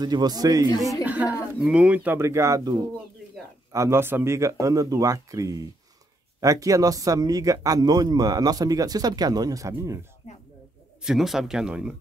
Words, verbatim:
de vocês. Obrigado. Muito obrigado. Muito obrigado. A nossa amiga Ana do Acre. Aqui a nossa amiga anônima. A nossa amiga... Você sabe o que é anônima, sabe? Não. Você não sabe o que é anônima?